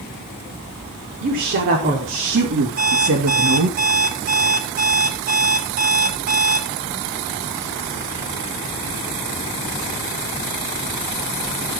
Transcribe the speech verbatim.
You shut up or I'll shoot you, he said with an oath.